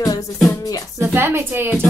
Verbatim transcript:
Yes, the fan 未借嘅。